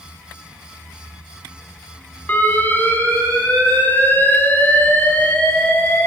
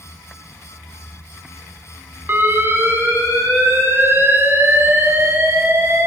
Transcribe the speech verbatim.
(no speech)